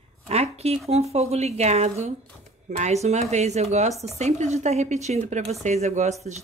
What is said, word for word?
Aqui com o fogo ligado, mais uma vez, eu gosto sempre de estar repetindo para vocês, eu gosto de